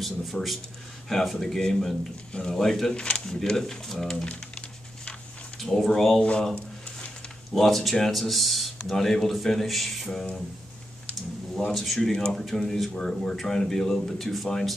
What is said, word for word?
in the first half of the game, and, and I liked it. We did it. Um, overall, uh, lots of chances, not able to finish. Um, lots of shooting opportunities. We're, we're trying to be a little bit too fine.